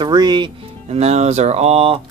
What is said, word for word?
three, and those are all